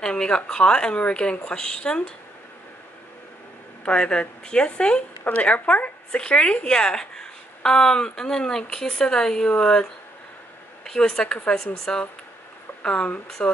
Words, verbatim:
and we got caught and we were getting questioned by the T S A from the airport security. Yeah. Um, and then like he said that he would he would sacrifice himself um so